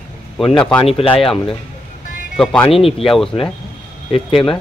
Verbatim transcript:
वरना पानी पिलाया हमने तो पानी नहीं पिया उसने, इतने में